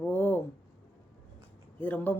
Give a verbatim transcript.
ஓம். இது ரொம்ப